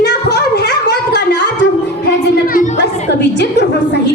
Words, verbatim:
ना हो है मौत का नाच है जन्नत की बस कभी जिक्र हो सही